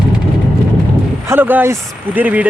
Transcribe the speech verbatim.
hello guys, പുതിയൊരു video